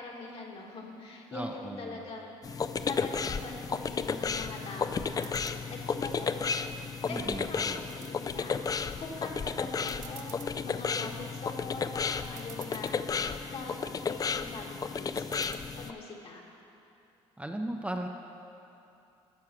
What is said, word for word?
karamihan, 'no, yun po Oo. talagang nararanasan po ng mga tao. At kumbaga kung nakikita natin po mga topics na pinag-uusapan ngayon natin sa musika. Alam mo parang